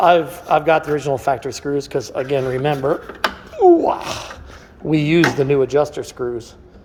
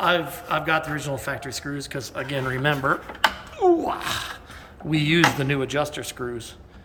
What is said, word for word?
I've I've got the original factory screws because, again, remember, ooh, we use the new adjuster screws